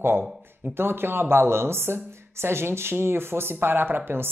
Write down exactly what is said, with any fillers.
call. Então aqui é uma balança. Se a gente fosse parar para pensar